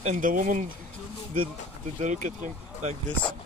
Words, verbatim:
And the woman did, did they look at him like this.